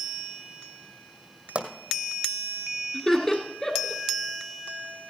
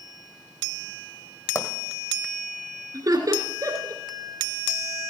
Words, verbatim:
(no speech)